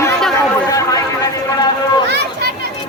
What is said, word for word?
হবে।